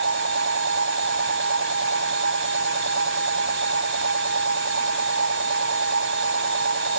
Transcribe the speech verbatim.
(no speech)